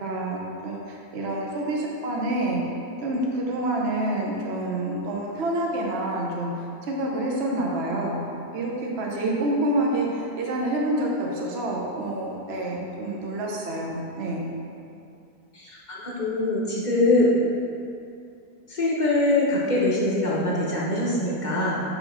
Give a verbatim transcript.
아 좀 이런 소비 습관에 좀 그동안은 좀 너무 편하게만 좀 생각을 했었나 봐요. 이렇게까지 꼼꼼하게 계산을 해본 적이 없어서 어 네 좀 놀랐어요. 네. 아마도 지금 수입을 갖게 되신 지가 얼마 되지 않으셨으니까